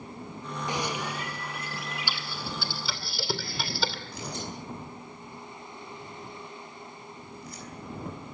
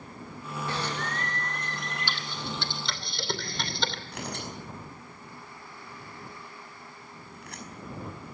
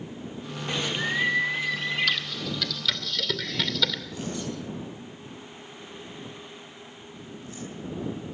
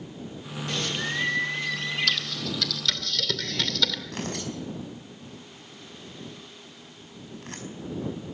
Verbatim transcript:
(no speech)